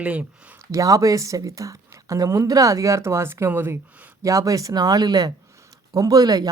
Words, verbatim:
யாபேஸ் செபித்தார். அந்த முந்தின அதிகாரத்தை வாசிக்கும் போது யாபேஸ் நாலில் ஒம்பதில்